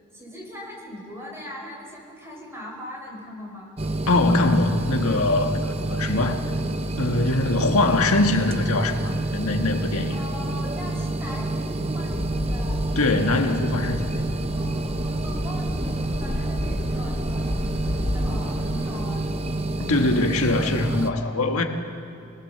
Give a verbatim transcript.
喜剧片还挺多的呀，还有那些不开心麻花的，你看过吗？哦，我看过那个那个什么，呃，就是那个换了身体的那个叫什么？那那部电影？哦，要是男女互换身体的。对，男女互换身体。对对对，是的，确实很搞笑。我我也。